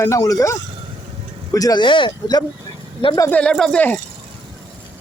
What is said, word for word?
என்ன உங்களுக்கு குஜராத் லேப்டாப் தே லேப்டாப் தே